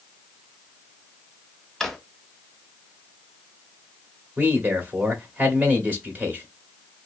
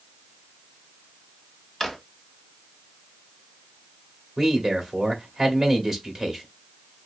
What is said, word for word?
We therefore had many disputations.